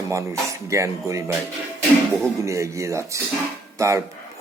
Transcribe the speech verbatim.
মানুষ জ্ঞান গরিমায় বহুগুণে এগিয়ে যাচ্ছে। তার